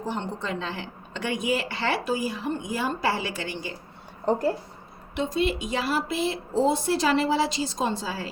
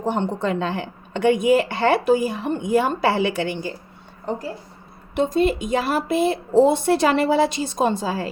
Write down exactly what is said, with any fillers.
को हमको करना है। अगर ये है तो ये हम ये हम पहले करेंगे। ओके, तो फिर यहाँ पे ओ से जाने वाला चीज़ कौन सा है?